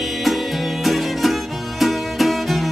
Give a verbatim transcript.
(no speech)